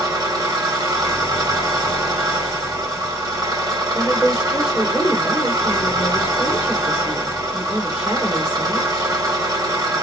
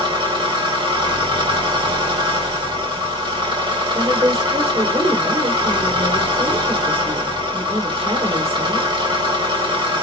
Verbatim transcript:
Well, there's also really wonderful motorsport this year. You do the travel inside.